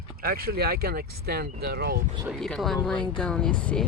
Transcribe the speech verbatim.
Actually, I can extend the rope so you People can go I'm laying like... down, you see?